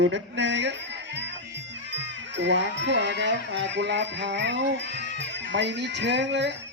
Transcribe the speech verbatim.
ดูนั่นเองหวานขวาครับกุหลาบขาวไม่มีเชิงเลย